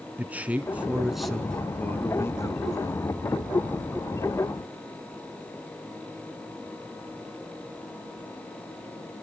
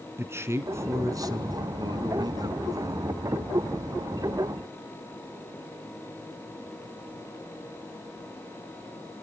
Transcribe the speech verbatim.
It shaped for itself bodily outcome.